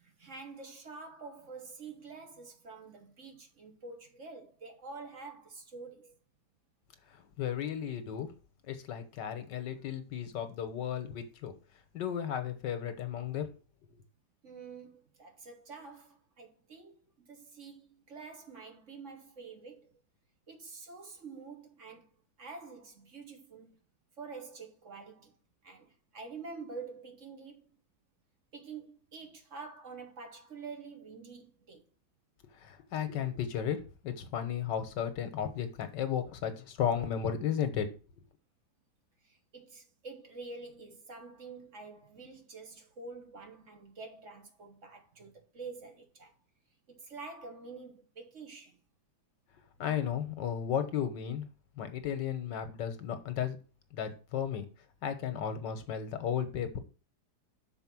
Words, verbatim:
And the sharp of uh, sea glasses from the beach in Portugal, they all have the stories. They really do. It's like carrying a little piece of the world with you. Do you have a favorite among them? Hmm, that's a tough. I think the sea glass might be my favorite. It's so smooth and as it's beautiful for aesthetic quality. And I remembered picking it, picking it up on a particularly windy day. I can picture it. It's funny how certain objects can evoke such strong memories, isn't it? It's it really is something I will just hold one and get transport back to the place anytime. It's like a mini vacation. I know uh, what you mean. My Italian map does not does that for me. I can almost smell the old paper.